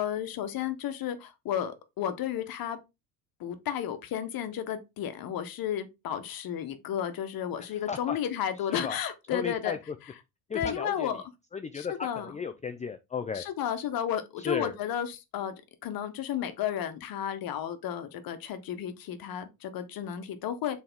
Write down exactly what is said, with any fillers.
呃，首先就是我我对于他不带有偏见这个点，我是保持一个就是我是一个中立态度的。是吧？对对对。中立态度，因为对，他因为我了解你，所以你觉得是的。他可能也有偏见，OK。是的是的，我就我是。觉得呃，可能就是每个人他聊的这个 ChatGPT，它这个智能体都会